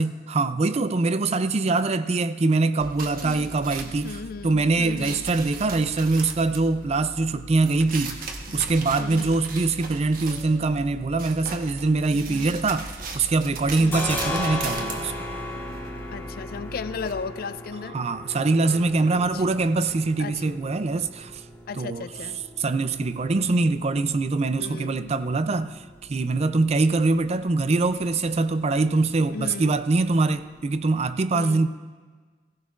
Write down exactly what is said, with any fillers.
हाँ वही तो तो मेरे को सारी चीज़ याद रहती है कि मैंने कब बोला था, ये कब आई थी। तो मैंने रजिस्टर देखा, रजिस्टर में उसका जो लास्ट जो छुट्टियाँ गई थी उसके बाद में जो भी उसकी प्रेजेंट थी उस दिन का मैंने बोला, मैंने कहा सर इस दिन मेरा ये पीरियड था, उसकी आप रिकॉर्डिंग एक बार चेक करो, मैंने क्या बोला उसको। अच्छा अच्छा, हम कैमरा लगा हुआ क्लास के अंदर? हाँ सारी क्लासेस में कैमरा, हमारा पूरा कैंपस सीसीटीवी से हुआ है लेस। अच्छा अच्छा अच्छा। सर ने उसकी रिकॉर्डिंग सुनी, रिकॉर्डिंग सुनी तो मैंने उसको केवल इतना बोला था कि मैंने कहा तुम क्या ही कर रही हो बेटा, तुम घर ही रहो फिर, इससे अच्छा तो पढ़ाई तुमसे बस की बात नहीं है तुम्हारे, क्योंकि तुम आती पाँच दिन